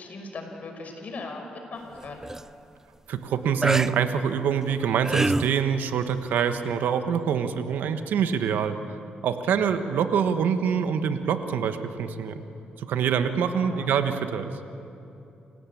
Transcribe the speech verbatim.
Teams, damit möglichst viele da mitmachen können. Für Gruppen sind einfache Übungen wie gemeinsames Dehnen, Schulterkreisen oder auch Lockerungsübungen eigentlich ziemlich ideal. Auch kleine lockere Runden um den Block zum Beispiel funktionieren. So kann jeder mitmachen, egal wie fit er ist.